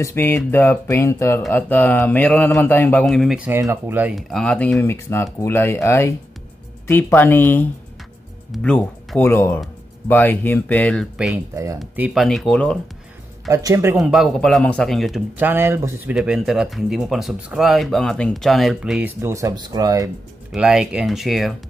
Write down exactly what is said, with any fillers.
Speed uh, painter at uh, mayroon na naman tayong bagong imimix ngayon na kulay. Ang ating imimix na kulay ay Tiffany Blue color by Himpel Paint. Ayan, Tiffany color. At syempre kung bago ka pa lamang sa aking YouTube channel, Boss Speed Painter, at hindi mo pa na subscribe ang ating channel, please do subscribe, like and share